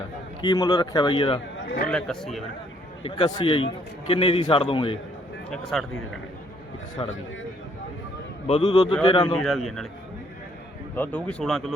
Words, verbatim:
ਕੀ ਮੁੱਲ ਰੱਖਿਆ ਬਾਈ ਇਹਦਾ? ਮੁੱਲ ਇੱਕ ਅੱਸੀ ਹੈ ਵੀਰੇ। ਇੱਕ ਅੱਸੀ ਹੈ ਜੀ। ਕਿੰਨੇ ਦੀ ਛੱਡ ਦੋਗੇ? ਇੱਕ ਸੱਠ ਦੀ ਦੇ ਦਾਂਗੇ। ਇੱਕ ਸੱਠ ਦੀ। ਵਧੂ ਦੁੱਧ ਤੇਰਾਂ ਤੋਂ ਵੀ ਹੈ ਨਾਲੇ ਦੁੱਧ ਹੋਊਗੀ ਸੋਲਾਂ ਕਿਲੋ।